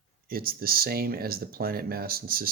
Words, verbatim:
It's the same as the planet mass and system.